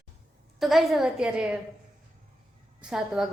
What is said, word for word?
તો ગાઈઝ હવે અત્યારે સાત વાગે